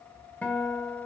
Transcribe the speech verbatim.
(no speech)